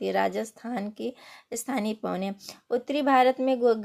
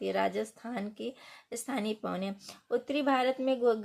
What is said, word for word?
सकती है। राजस्थान के स्थानीय पौने उत्तरी भारत में